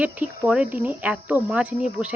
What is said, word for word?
এর ঠিক পরের দিনে এত মাছ নিয়ে বসে